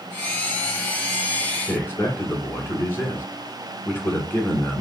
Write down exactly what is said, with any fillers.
They expected the boy to resist, which would have given them